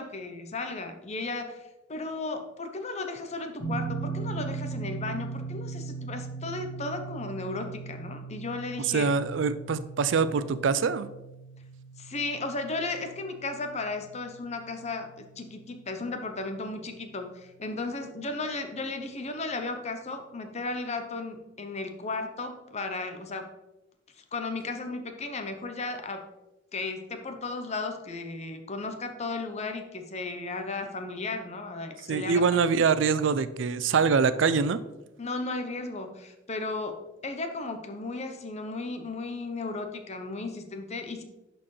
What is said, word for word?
que salga. Y ella, pero ¿por qué no lo dejas solo en tu cuarto? ¿Por qué no lo dejas en el baño? ¿Por qué no haces esto? Es toda, toda como neurótica, ¿no? Y yo le O sea, dije, a ver, ¿pas- paseaba por tu casa? sí, o sea, yo le, es que mi casa para esto es una casa chiquitita, es un departamento muy chiquito. Entonces, yo no le, yo le dije, yo no le veo caso meter al gato en, en el cuarto para, o sea, pues, cuando mi casa es muy pequeña, mejor ya a- que esté por todos lados, que conozca todo el lugar y que se haga familiar, ¿no? A que se Sí, le haga igual no había riesgo de que salga a la calle, ¿no? no, no hay riesgo, pero ella como que muy así, ¿no? Muy, muy neurótica, muy insistente y